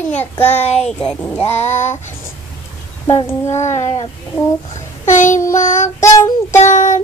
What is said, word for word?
Kaya pangarap ko ay makamtan.